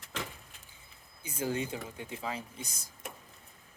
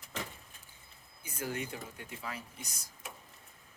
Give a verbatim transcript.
is the leader of the divine is